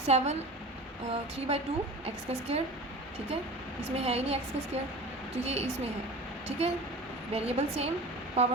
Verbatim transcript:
seven three by two x का square, ठीक है, इसमें है ही नहीं एक्स का स्क्वायर तो ये इसमें है, ठीक है, वेरिएबल सेम,